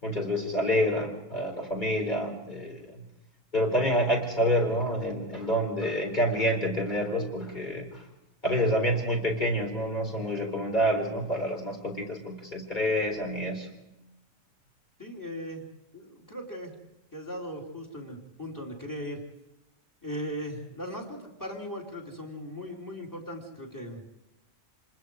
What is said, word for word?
muchas veces alegran a la familia, eh, pero también hay, hay que saber, ¿no? en, en, dónde, en qué ambiente tenerlos, porque a veces ambientes muy pequeños no, no son muy recomendables, ¿no? Para las mascotitas porque se estresan y eso. Sí, eh, creo que, que has dado justo en el punto donde quería ir. Eh, las mascotas para mí igual creo que son muy, muy importantes, creo que